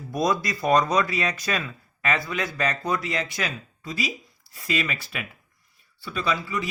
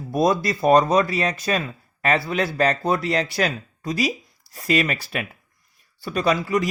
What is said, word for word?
both the forward reaction as well as backward reaction to the same extent. So to conclude here,